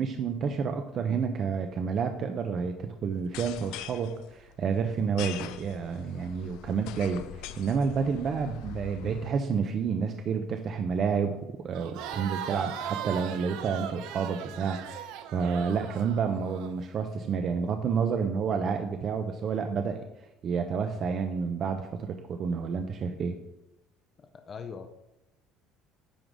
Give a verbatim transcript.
مش منتشرة أكتر هنا ك- كملاعب تقدر تدخل فيها أنت وأصحابك، آه، غير في النوادي يعني يعني وكمان قليل. إنما البادل بقى ب- بقيت تحس إن في ناس كتير بتفتح الملاعب و- آه، وتنزل تلعب حتى لو لو أنت أنت وأصحابك بتاع. فلا كمان بقى مو- مشروع استثماري يعني، بغض النظر إن هو العائد بتاعه، بس هو لا بدأ يتوسع يعني من بعد فترة كورونا، ولا أنت شايف إيه؟ ايوه.